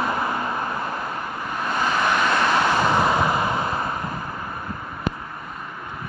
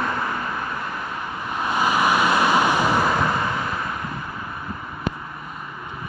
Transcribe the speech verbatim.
(no speech)